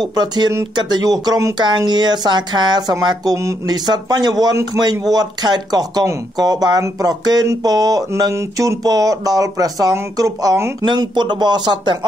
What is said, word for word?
ประเทศกัตยูกรมการเงียสาขาสมาคมนิสัตปัญญวนเขมรวดไข่กอกงก่อบานประเกณฑ์โปหนึ่งจูนโปดอลประซองกรุบอ๋องหนึ่งปุตบอสัตแต่ง